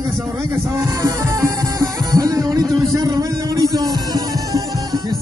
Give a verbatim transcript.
Venga sabor, venga sabor. Baile bonito, Becerro, baile bonito.